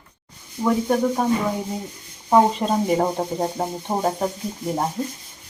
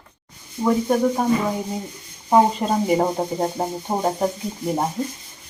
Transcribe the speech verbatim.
वरीचा जो तांदूळ आहे मी पावशेर आणलेला होता, त्याच्यातला मी थोडासाच घेतलेला आहे.